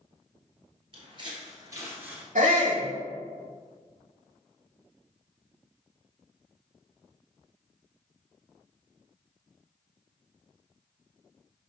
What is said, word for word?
Hey!